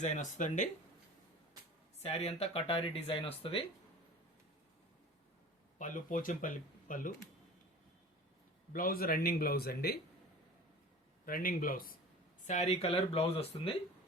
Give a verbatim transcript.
Design వస్తుందండి. శారీ అంతా కటారీ design వస్తుంది. పళ్ళు పోచంపల్లి పళ్ళు. బ్లౌజ్ రన్నింగ్ బ్లౌజ్ అండి, running blouse. Sari colour blouse వస్తుంది.